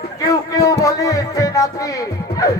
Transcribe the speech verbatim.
কেউ কেউ বলে সে নাকি